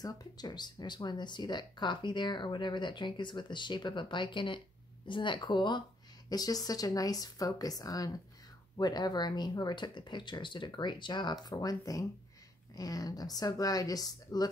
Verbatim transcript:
So pictures. There's one to see that coffee there or whatever that drink is with the shape of a bike in it. Isn't that cool? It's just such a nice focus on whatever. I mean, whoever took the pictures did a great job for one thing. And I'm so glad I just looked